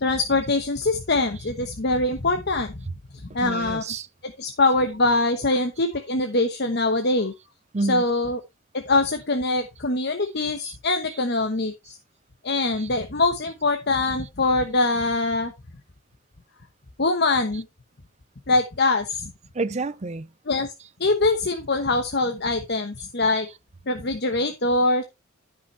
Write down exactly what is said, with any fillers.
transportation systems. It is very important. Uh, Yes. it is powered by scientific innovation nowadays. Mm-hmm. So it also connect communities and economics. And the most important for the woman like us. Exactly. Yes, even simple household items like refrigerator,